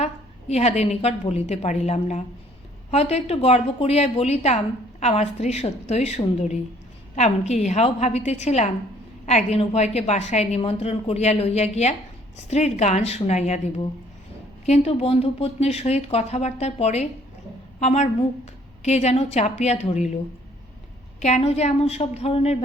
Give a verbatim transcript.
ইহাদের নিকট বলিতে পারিলাম না। হয়তো একটু গর্ব করিয়াই বলিতাম, আমার স্ত্রী সত্যই সুন্দরী। এমনকি ইহাও ভাবিতেছিলাম, একদিন উভয়কে বাসায় নিমন্ত্রণ করিয়া লইয়া গিয়া স্ত্রীর গান শুনাইয়া দিব। কিন্তু বন্ধুপত্নীর সহিত কথাবার্তার পরে আমার মুখ কে যেন চাপিয়া ধরিল। কেন যে এমন সব ধরনের